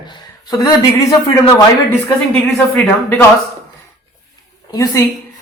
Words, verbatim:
So these are the degrees of freedom. Now why we are discussing degrees of freedom? Because you see